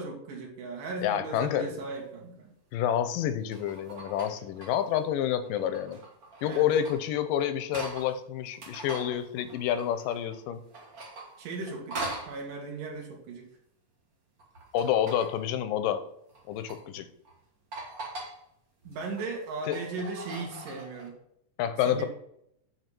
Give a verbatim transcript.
çok gıcık ya. Her ya kanka, sahip kanka. Rahatsız edici böyle yani, rahatsız edici. Rahat rahat oyun oynatmıyorlar yani. Yok oraya kaçıyor, yok oraya bir şeyler bulaştırmış, bir şey oluyor, sürekli bir yerden hasar yiyorsun. Şey de çok gıcık, Heimerdinger de çok gıcık. O da, o da tabii canım, o da. O da çok gıcık. Ben de A D C'de şeyi hiç sevmiyorum. Heh, ben de ta-